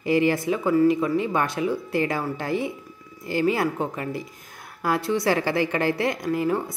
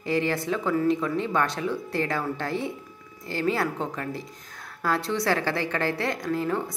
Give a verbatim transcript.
ఏరియాస్లో కొన్ని కొన్ని భాషలు తేడా ఉంటాయి, ఏమీ అనుకోకండి. చూసారు కదా, ఇక్కడైతే నేను